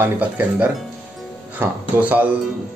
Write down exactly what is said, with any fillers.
पानीपत के अंदर। हाँ, दो साल